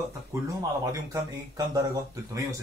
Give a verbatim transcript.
طب كلهم على بعضهم كام ايه؟ كام درجه؟ تلتمية وستين.